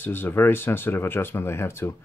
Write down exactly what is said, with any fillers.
This is a very sensitive adjustment I have to